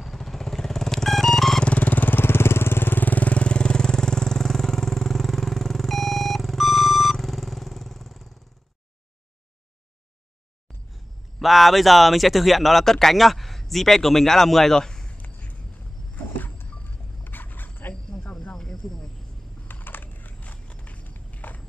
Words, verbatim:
Và bây giờ mình sẽ thực hiện đó là cất cánh nhá. giê pê ét của mình đã là mười rồi.